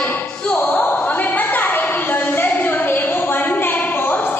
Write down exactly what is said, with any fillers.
सो so, हमें पता है कि लंदन जो है वो वन टाइप ऑफ